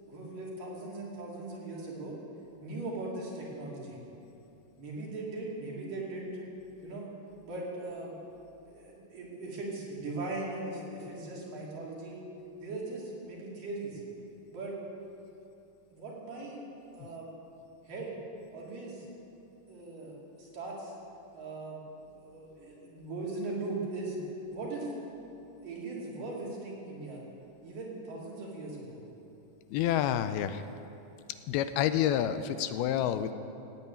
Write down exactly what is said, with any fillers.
who have lived thousands and thousands of years ago knew about this technology. Maybe they did, maybe they didn't, you know, but uh, if, if it's divine, if it's just mythology, these are just maybe theories. But what my uh, head always uh, starts, uh, goes in a loop is, what if aliens were visiting India even thousands of years ago? Yeah, yeah. That idea fits well with